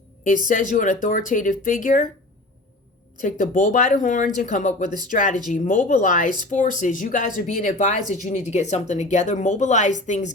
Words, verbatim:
It says you're an authoritative figure. Take the bull by the horns and come up with a strategy. Mobilize forces. You guys are being advised that you need to get something together. Mobilize things.